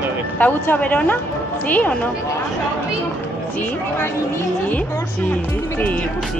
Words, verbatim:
¿Te ha gustado Verona? ¿Sí o no? ¿Sí? Sí, sí, sí, sí.